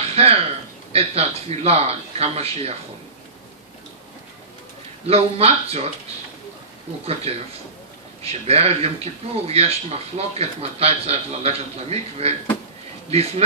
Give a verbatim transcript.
אחר את התפילה כמה שיכול. לעומת זאת, הוא כותב שבערב יום כיפור יש מחלוקת מתי צריך ללכת למקווה לפני